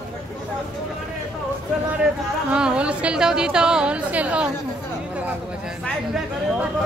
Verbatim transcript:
हाँ होलसेल दाओ दी तो होलसेल